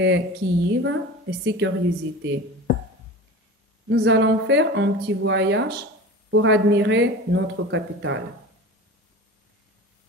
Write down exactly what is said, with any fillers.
Kiev et ses curiosités. Nous allons faire un petit voyage pour admirer notre capitale.